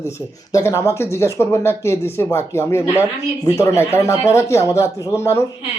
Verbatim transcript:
দিছে দেখেন আমাকে জিজ্ঞেস করবেন না কে দিছে বা কি আমি এগুলোর ভিতরে নাই কারণ আপনারা কি আমাদের আত্মীয় স্বজন মানুষ